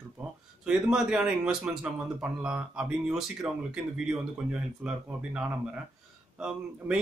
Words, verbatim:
இருப்போம். ஸோ எது மாதிரியான இன்வெஸ்ட்மெண்ட்ஸ் நம்ம வந்து பண்ணலாம் அப்படின்னு யோசிக்கிறவங்களுக்கு இந்த வீடியோ வந்து கொஞ்சம் ஹெல்ப்ஃபுல்லாக இருக்கும் அப்படின்னு நான் நம்புறேன். மெயின்